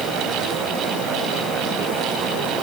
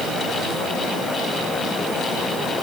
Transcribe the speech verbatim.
(no speech)